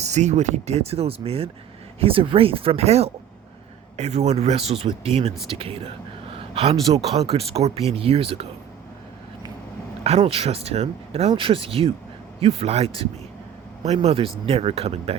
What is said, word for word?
See what he did to those men? He's a wraith from hell. Everyone wrestles with demons, Takeda. Hanzo conquered Scorpion years ago. I don't trust him, and I don't trust you. You've lied to me. My mother's never coming back